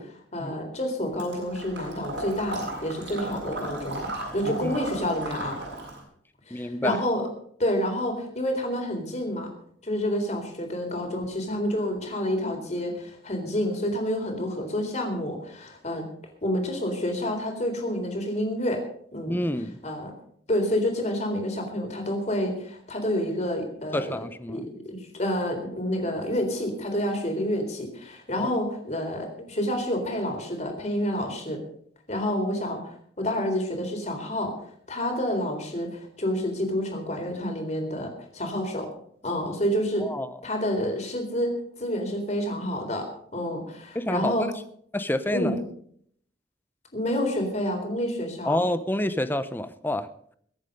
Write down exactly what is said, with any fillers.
呃，这所高中是南岛最大的，也是最好的高中，就是公立学校里面啊。明白。然后对，然后因为他们很近嘛，就是这个小学跟高中，其实他们就差了一条街，很近，所以他们有很多合作项目。呃，我们这所学校它最出名的就是音乐，嗯，嗯呃，对，所以就基本上每个小朋友他都会，他都有一个呃特长是吗？呃那个乐器，他都要学一个乐器。然后呃学校是有配老师的，配音乐老师。然后我小我大儿子学的是小号，他的老师就是基督城管乐团里面的小号手，嗯，所以就是他的师资资源是非常好的，嗯，非常好。那那学费呢？嗯，没有学费啊，公立学校。哦，公立学校是吗？哇，